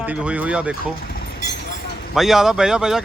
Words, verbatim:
ਵੀ ਹੋਈ ਹੋਈ ਆ ਦੇਖੋ ਬਾਈ ਆਦਾ ਬਹਿ ਜਾ ਬਹਿ ਜਾ